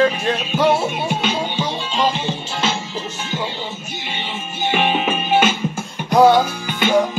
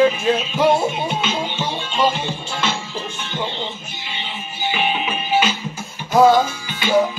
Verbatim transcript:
Yeah, boom, boom, boom, boom, boom.